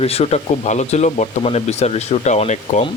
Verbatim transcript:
রেশিওটা খুব ভালো ছিল, বর্তমানে ভিসার রেশিওটা অনেক কম।